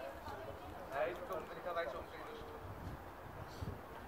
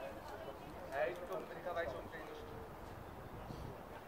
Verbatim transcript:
Hij is gekomen met die gaan wij zo meteen dus.